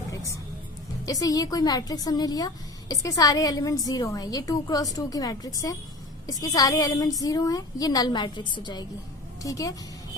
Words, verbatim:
Matrix. जैसे ये कोई मैट्रिक्स हमने लिया, इसके सारे एलिमेंट जीरो हैं, ये टू क्रॉस टू की मैट्रिक्स है, इसके सारे एलिमेंट जीरो हैं, ये नल मैट्रिक्स हो जाएगी। ठीक है,